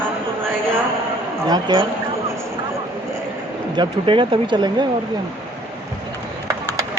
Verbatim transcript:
यहाँ क्या जब छूटेगा तभी चलेंगे और क्या।